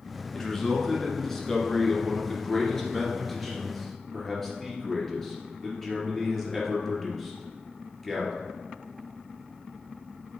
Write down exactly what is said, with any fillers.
It resulted in the discovery of one of the greatest mathematicians, perhaps the greatest, that Germany has ever produced, Galois.